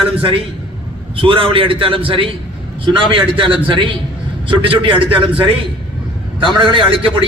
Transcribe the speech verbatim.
சரி, சூறாவளி அடித்தாலும் சரி, சுனாமி அடித்தாலும் சரி, சுட்டி சுட்டி அடித்தாலும் சரி, தமிழர்களை அழிக்க முடியும்.